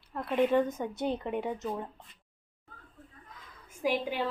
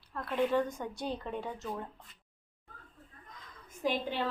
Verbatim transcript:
ಆ ಕಡೆ ಇರೋದು ಸಜ್ಜೆ, ಈ ಕಡೆ ಇರೋದು ಜೋಳ. ಸ್ನೇಹಿತರೆ,